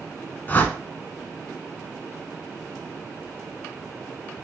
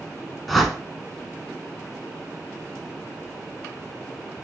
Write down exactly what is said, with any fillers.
(no speech)